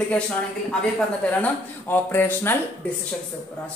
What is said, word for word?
ആണെങ്കിൽ അവയെ പറഞ്ഞ പേരാണ് ഓപ്പറേഷണൽ ഡിസിഷൻസ്.